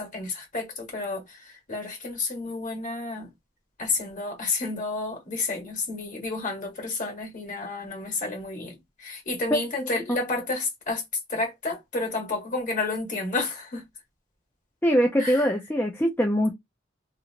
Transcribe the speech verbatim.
en ese aspecto, pero la verdad es que no soy muy buena haciendo, haciendo diseños, ni dibujando personas, ni nada, no me sale muy bien. Y también intenté la parte as- abstracta, pero tampoco como que no lo entiendo. Sí, ves que te iba a decir, existen muchos.